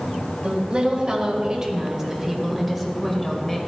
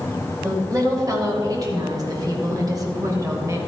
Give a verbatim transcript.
The little fellow patronized the feeble and disappointed old maid.